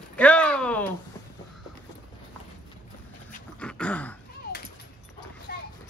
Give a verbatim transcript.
Go!